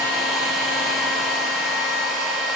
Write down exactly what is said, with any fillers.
(no speech)